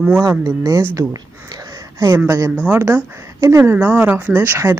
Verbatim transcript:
من الناس دول. هينبغي النهاردة اننا نعرف نشحذ